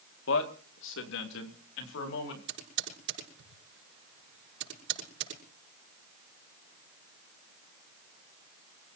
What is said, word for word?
But, said Denton, and for a moment...